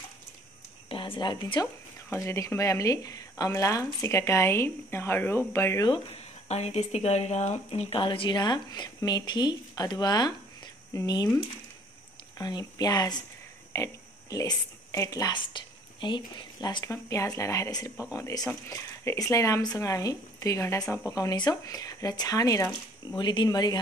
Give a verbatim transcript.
प्याज राखिदिन्छौँ। हजुरले देख्नुभयो हामीले अमला, सिकाकाई, हर्रो, बर्रो अनि त्यस्तै गरेर कालो जिरा, मेथी, अदुवा, निम अनि प्याज एट लेस्ट एट लास्ट है लास्टमा प्याजलाई राखेर यसरी पकाउँदैछौँ र यसलाई राम्रोसँग हामी दुई घण्टासम्म पकाउनेछौँ र छानेर भोलि दिनभरि